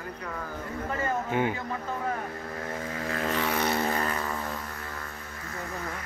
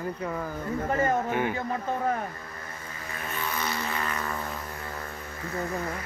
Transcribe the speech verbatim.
ಹ್ಞೂ